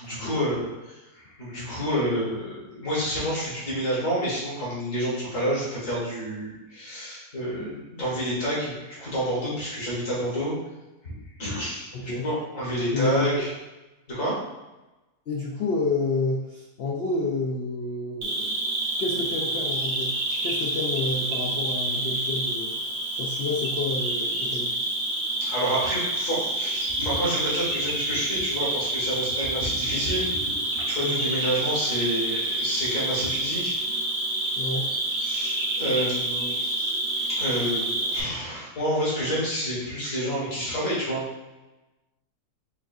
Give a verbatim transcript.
Du coup, heu, donc du coup, heu, moi essentiellement je fais du déménagement, mais sinon quand les gens ne sont pas là, je peux faire du, heu, d'enlever les tags, du coup dans Bordeaux, puisque j'habite à Bordeaux. Du OK. coup, enlever les Et tags. heu De quoi? et du coup, heu, en gros, heu, qu'est-ce que tu aimes faire en tant que jeune? Qu'est-ce que tu aimes, par rapport à d'autres jeunes, heu, genre souvent c'est quoi, heu, que tu aimes? Alors après, for enfin moi je vais pas dire que j'aime ce que je fais, tu vois? Parce que ça reste quand même assez difficile. Tu vois, du déménagement, c'est c'est quand même assez physique. Ouais. Hem, heu, moi en vrai ce que j'aime, c'est plus les gens avec qui je travaille, tu vois?